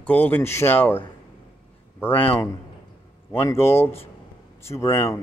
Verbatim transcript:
Golden shower. Brown. One gold, two brown.